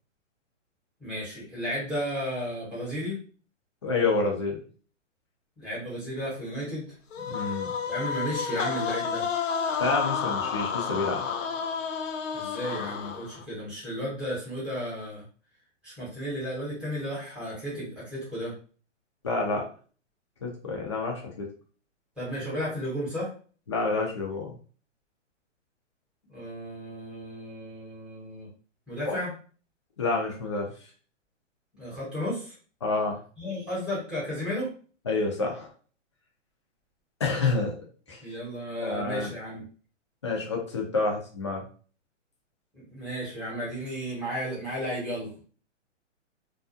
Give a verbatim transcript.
ماشي. اللعيب ده برازيلي؟ ايوه برازيل. لعيب برازيلي بقى في يونايتد؟ امم يا عم ما مشي يا عم اللعيب ده. لا لسه ما مشيش، لسه بيلعب. ازاي يا عم ما تقولش كده؟ مش الواد ده اسمه ايه ده؟ مش مارتينيلي؟ لا، الواد التاني اللي راح اتلتيك اتلتيكو ده. لا لا، اتلتيكو ايه؟ لا ما راحش اتلتيكو. طب ماشي، هو بيلعب في الهجوم صح؟ لا ما بيلعبش لجوه. آه... مدافع؟ لا مش مدافع. آه، خط نص؟ اه. آه، قصدك كازيميرو؟ ايوه صح. يلا آه. ماشي يا عم. ماشي، حط ستة واحد في دماغك. ماشي يا عم، اديني معايا معايا لعيب، يلا.